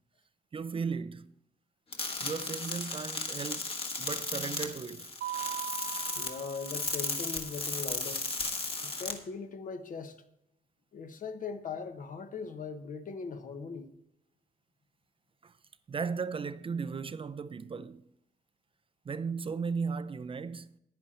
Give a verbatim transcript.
You feel it. Your senses can't help but surrender to it. Yeah, the chanting is getting louder. I can feel it in my chest. It's like the entire heart is vibrating in harmony. That's the collective devotion of the people. When so many heart unites,